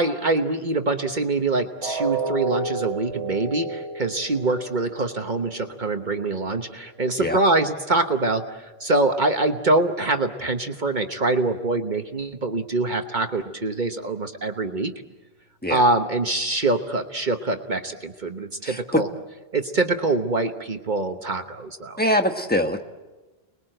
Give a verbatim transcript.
I I we eat a bunch of say, maybe, like, two, three lunches a week, maybe, 'cause she works really close to home, and she'll come and bring me lunch, and Yeah. surprise, it's Taco Bell. So, I I don't have a penchant for it, and I try to avoid making it, but we do have Taco Tuesdays almost every week, Yeah. um, and she'll cook she'll cook Mexican food, but it's But typical it's typical white people tacos, though. Yeah, but still